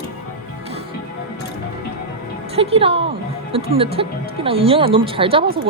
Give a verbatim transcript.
택이랑 근데 택이랑 인형이랑 너무 잘 잡아서 그래.